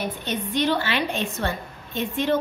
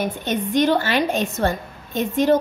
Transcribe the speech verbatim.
S zero and S one. S zero